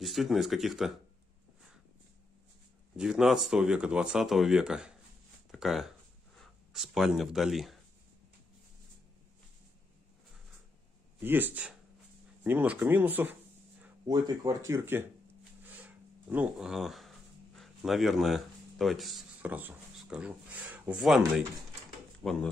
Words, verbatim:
действительно из каких-то девятнадцатого века, двадцатого века. Такая спальня вдали. Есть немножко минусов у этой квартирки. Ну, наверное, давайте сразу скажу. В ванной, ванную